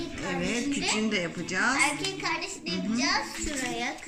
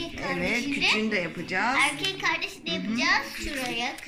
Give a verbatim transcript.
Evet, küçüğünü de yapacağız. Erkek kardeşi de yapacağız. Hı-hı. Şuraya